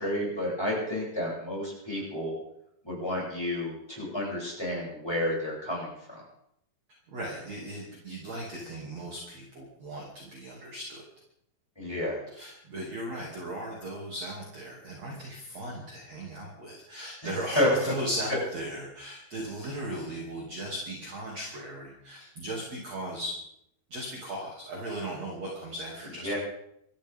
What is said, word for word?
trade, but I think that most people would want you to understand where they're coming from. Yeah. There are those out there that literally will just be contrary just because just because. I really don't know what comes after just Yeah.